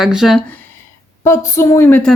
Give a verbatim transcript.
Także podsumujmy ten